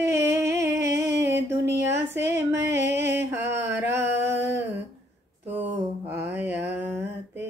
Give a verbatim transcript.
दुनिया से मैं हारा तो आया